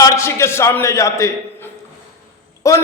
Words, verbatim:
अर्श के सामने जाते।